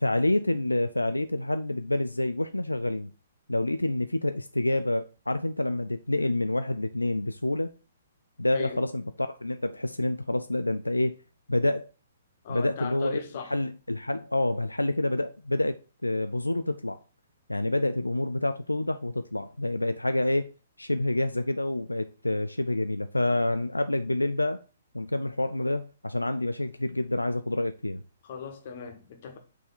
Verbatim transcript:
فعاليه ال- فعاليه الحل بتبان ازاي واحنا شغالين. لو لقيت ان في ت- استجابه، عارف انت لما تتنقل من واحد لاثنين بسهوله، ده ده ايوه. خلاص انت بتعرف ان انت بتحس ان انت خلاص، لا ده انت ايه، بدات اه، انت بدات على اللي الطريق هو الصح. الحل الحل اه الحل كده بدا بدات آه، بذوره تطلع. يعني بدات الامور بتاعته توضح وتطلع، يعني بقت حاجه ايه شبه جاهزه كده، وبقت آه، شبه جميله. فنقابلك بالليل بقى ونكمل حوارنا ده، عشان عندي مشاكل كتير جدا عايز اخد رايك فيها. خلاص تمام، اتفق.